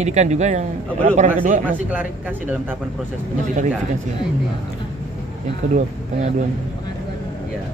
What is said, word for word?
Penyidikan juga yang oh, laporan masih, kedua masih klarifikasi dalam tahapan proses penyelidikan. Klarifikasi. Hmm. Yang kedua pengaduan. Ya.